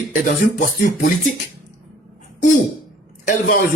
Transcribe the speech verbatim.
est dans une posture politique où elle va